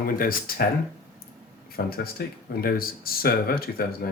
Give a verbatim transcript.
Windows ten, fantastic. Windows Server two thousand nineteen.